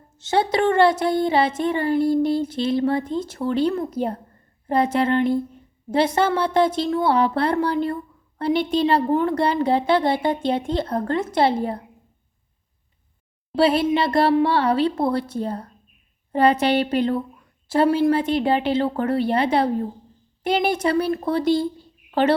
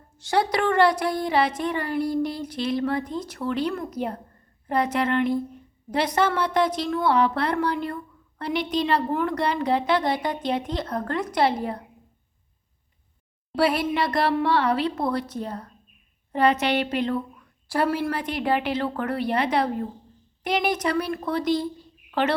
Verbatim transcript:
શત્રુ રાજાએ રાજે રાણીને જેલમાંથી છોડી મૂક્યા. રાજા રાણી દશા માતાજીનો આભાર માન્યો અને તેના ગુણગાન ગાતા ગાતા ત્યાંથી આગળ ચાલ્યા. બહેનના ગામમાં આવી પહોંચ્યા. રાજાએ પેલો જમીનમાંથી દાટેલો કડો યાદ આવ્યો. તેણે જમીન ખોદી કડો